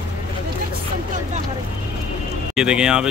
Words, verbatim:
ये देखें यहाँ पे